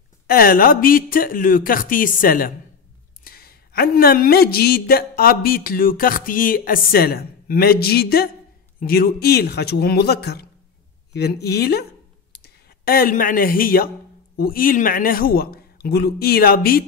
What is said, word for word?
Elle habite le quartier السلام. عندنا مجيد habite le quartier السلام. مجيد نديرو إيل خاطر هو مذكر، إذا إيل. آل معناه هي و إيل معناه هو، نقولو إيل habite